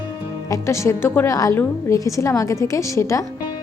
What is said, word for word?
একটা সেদ্ধ করে আলু রেখেছিলাম আগে থেকে, সেটা